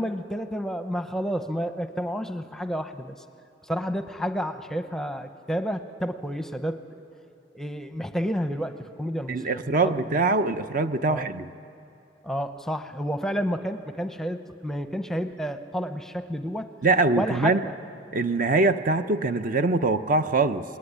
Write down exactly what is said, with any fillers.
الثلاثه ما, ما خلاص ما اجتمعوش غير في حاجه واحده بس. بصراحه ده حاجه شايفها كتابه كتابه كويسه، ده إيه محتاجينها دلوقتي في الكوميديا المصريه. الاخراج بتاعه الاخراج بتاعه حلو. اه صح، هو فعلا ما كان ما كانش ما كانش هيبقى طالع بالشكل دوت. لا وكمان النهايه بتاعته كانت غير متوقعه خالص.